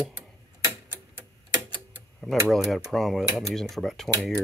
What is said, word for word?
I've never really had a problem with it. I've been using it for about twenty years.